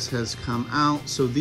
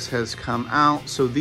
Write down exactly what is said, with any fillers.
has come out. So